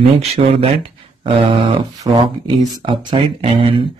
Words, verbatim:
make sure that uh, frog is upside and